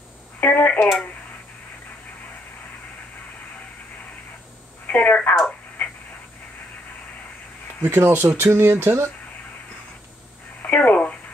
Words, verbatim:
Tuner in. Tuner out. We can also tune the antenna? Tuning.